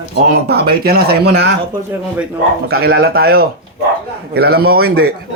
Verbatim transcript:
Oo, oh, magpakabait ka na, Simon ha? Opo sir, mabait na ako. Magkakilala tayo. Kilala mo ako hindi?